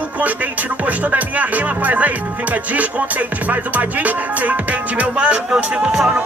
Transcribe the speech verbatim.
Contente, não gostou da minha rima, faz aí, tu fica descontente. Faz uma diz, cê entende, meu mano, que eu sigo só no